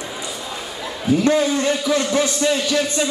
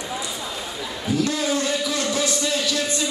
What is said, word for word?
Novi rekord Bosne i Hercegovine.